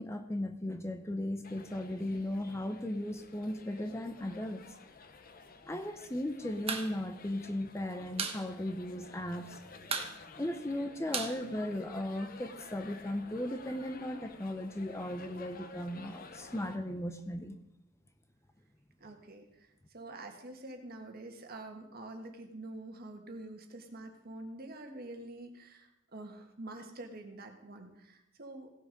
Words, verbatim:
up in the future. Today's kids already know how to use phones better than adults. I have seen children not teaching parents how to use apps. In the future, will uh, kids uh, become too dependent on technology or will they become uh, smarter emotionally? Okay, so as you said, nowadays um, all the kids know how to use the smartphone. They are really uh, master in that one. So